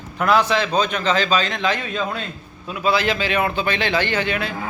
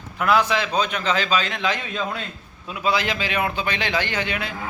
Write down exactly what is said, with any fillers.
ਥਣਾ ਸਾਹਿਬ ਬਹੁਤ ਚੰਗਾ ਹੈ ਬਾਈ ਨੇ ਲਾਈ ਹੋਈ ਆ ਹੁਣੇ, ਤੁਹਾਨੂੰ ਪਤਾ ਹੀ ਆ ਮੇਰੇ ਆਉਣ ਤੋਂ ਪਹਿਲਾਂ ਹੀ ਲਾਈ ਹਜੇ ਇਹਨੇ।